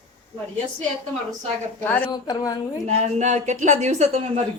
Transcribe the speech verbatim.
મારી યશવી આજ તમારું સ્વાગત કરું. શું કરવાનું? ના ના કેટલા દિવસે તમે મારી